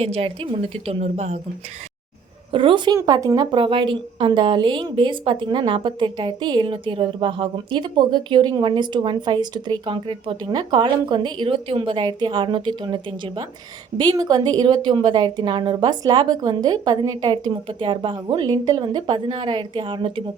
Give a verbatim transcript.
அஞ்சாயிரத்தி முந்நூற்றி தொண்ணூறுரூபா ஆகும். ரூஃபிங் பார்த்திங்கன்னா ப்ரொவைடிங் அந்த லேயிங் பேஸ் பார்த்திங்கன்னா நாற்பத்தெட்டாயிரத்தி எழுநூற்றி இருபது ரூபா ஆகும். இது போக curing one is to one five is to three concrete போட்டிங்கன்னா காலமுக்கு வந்து இருபத்தி ஒம்பதாயிரத்தி அறுநூற்றி தொண்ணூத்தஞ்சு ரூபா, பீமுக்கு வந்து இருபத்தி ஒம்பதாயிரத்தி நானூறுரூபா, ஸ்லாபுக்கு வந்து பதினெட்டாயிரத்தி முப்பத்தி ஆறு ரூபா ஆகும், லிண்டல் வந்து பதினாறாயிரத்தி அறுநூற்றி முப்பது